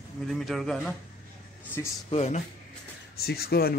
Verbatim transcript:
millimetre को हैन six को हैन six को अनि